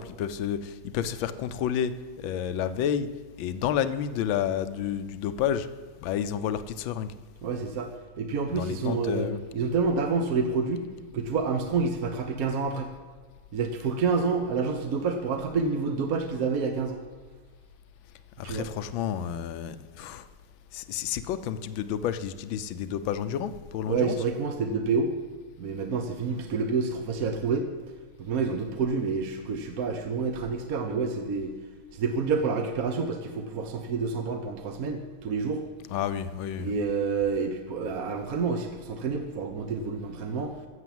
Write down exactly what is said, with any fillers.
Ils peuvent se, ils peuvent se faire contrôler euh, la veille et dans la nuit de la, du, du dopage, bah, ils envoient leur petite seringue. Ouais, c'est ça. Et puis en plus, dans les ils, sont, euh, ils ont tellement d'avance sur les produits que tu vois, Armstrong, il s'est fait attraper quinze ans après. C'est-à-dire qu'il faut quinze ans à l'agence de dopage pour rattraper le niveau de dopage qu'ils avaient il y a quinze ans. Après, franchement, euh, c'est quoi comme type de dopage qu'ils utilisent? C'est des dopages endurants pour l'endurance? Ouais, historiquement, c'était le P O. Mais maintenant, c'est fini parce que le P O, c'est trop facile à trouver. Donc maintenant, ils ont d'autres produits, mais je, je, suis pas, je suis loin d'être un expert. Mais ouais, c'est des, des produits déjà pour la récupération parce qu'il faut pouvoir s'enfiler deux cents bornes pendant trois semaines, tous les jours. Ah oui, oui. oui. Et, euh, et puis pour, à, à l'entraînement aussi, pour s'entraîner, pour pouvoir augmenter le volume d'entraînement.